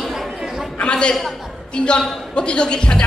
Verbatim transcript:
আমাদের তিনজন প্রতিযোগীর সাথে